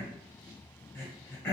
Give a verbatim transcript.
(no speech)